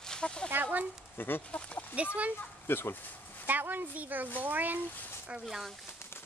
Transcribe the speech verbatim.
That one? Mm-hmm. This one? This one. That one's either Lauren or Bianca.